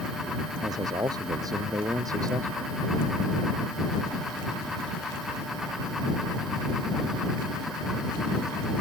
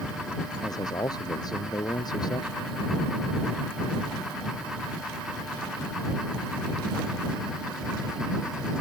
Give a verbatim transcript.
As has also been seen by one success.